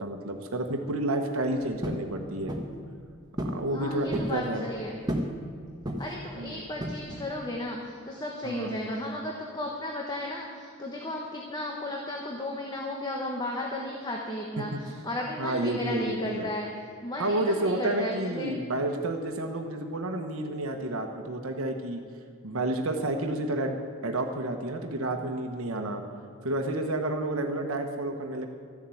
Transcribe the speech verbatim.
मतलब उसके बाद अपनी पूरी लाइफ स्टाइल ही चेंज करनी पड़ती है। वो भी थोड़ा दिक्कत है। अरे तुम एक बार चेंज करोगे ना तो सब सही हो हाँ, जाएगा। हम अगर तुमको अपना बताएं ना तो देखो हम कितना, हमको लगता है हमको दो महीना हो गया अब हम बाहर का नहीं खाते हैं इतना, और अभी हाँ, मन भी ये भी मेरा नहीं है, ये भी करता है। है। मन हाँ, वो एकदम जैसे नहीं होता है ना करता है कि मेरे। बायोलॉजिकल, जैसे हम लोग जैसे बोला ना नींद भी नहीं आती रात में, तो होता क्या है कि बायोलॉजिकल साइकिल उसी तरह अडॉप्ट हो जाती है ना, तो कि रात में नींद नहीं आना। फिर वैसे जैसे अगर हम लोग रेगुलर डाइट फॉलो करने लगे